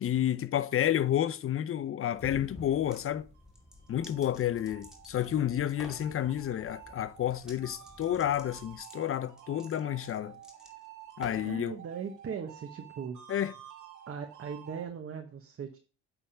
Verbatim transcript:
E, tipo, a pele, o rosto, muito. A pele é muito boa, sabe? Muito boa a pele dele. Só que um dia eu vi ele sem camisa, velho. A, a costa dele estourada, assim, estourada, toda manchada. Aí eu. Daí pensa, tipo, É, a, a ideia não é você